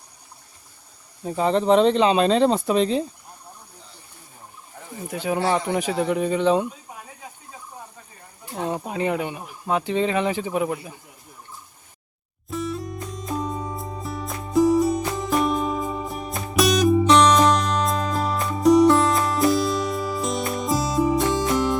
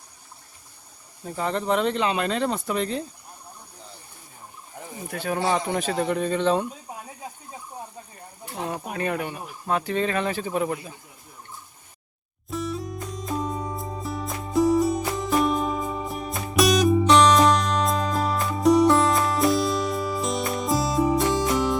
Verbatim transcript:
कागद बऱ्यापैकी लांब आहे ना रे मस्तपैकी. त्याच्यावर मग आतून असे दगड वगैरे लावून पाणी अडवणं, माती वगैरे घालण्याशी ते बरं पडतं.